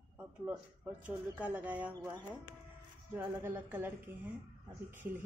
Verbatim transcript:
और चोलुका लगाया हुआ है जो अलग अलग कलर के हैं, अभी खिल